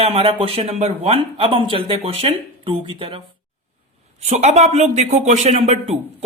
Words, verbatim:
हमारा question number one. अब हम चलते हैं क्वेश्चन टू की तरफ। सो so, अब आप लोग देखो क्वेश्चन नंबर टू।